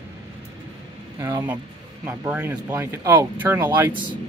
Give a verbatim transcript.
Uh, my, my brain is blanking. Oh, turn the lights.